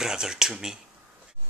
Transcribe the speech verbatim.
brother to me.